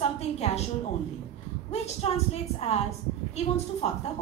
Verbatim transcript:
something casual only, which translates as he wants to fuck the